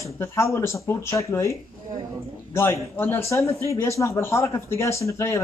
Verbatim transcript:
بتتحول لسبورت شكله ايه؟ جايد. قلنا السيمتري بيسمح بالحركه في اتجاه السيمتريه